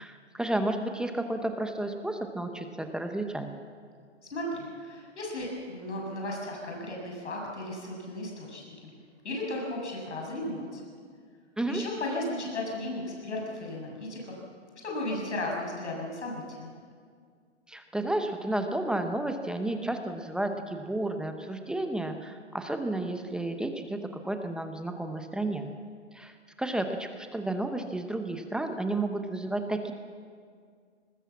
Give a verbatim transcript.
Скажи, а может быть, есть какой-то простой способ научиться это различать? Мгм. Ты знаешь, вот у нас дома новости, они часто вызывают такие бурные обсуждения, особенно если речь идет о какой-то нам знакомой стране. Скажи, а почему же тогда новости из других стран, они могут вызывать такие